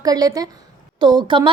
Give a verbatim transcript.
कर लेते हैं। तो कमर